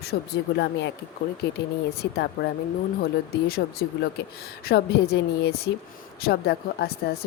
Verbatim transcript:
সবজিগুলো আমি এক এক করে কেটে নিয়েছি। তারপরে আমি নুন হলুদ দিয়ে সবজিগুলোকে সব ভেজে নিয়েছি। সব দেখো আস্তে আস্তে